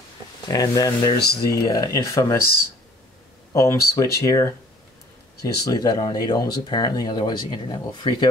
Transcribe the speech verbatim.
And then there's the uh, infamous ohm switch here. So you just leave that on eight ohms apparently, otherwise the internet will freak out.